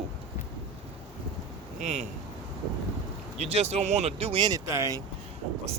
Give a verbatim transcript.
Mm. You just don't want to do anything.